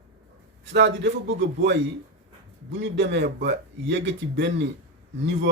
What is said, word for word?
c'est-à-dire dafa bëgg boy yi bu ñu demee ba yegg ci benn niveau